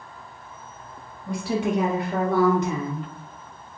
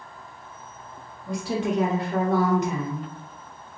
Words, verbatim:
We stood together for a long time.